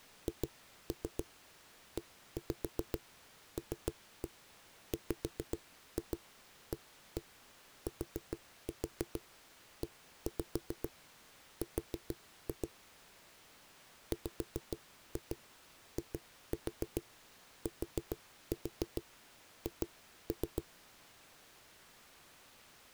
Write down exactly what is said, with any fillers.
(no speech)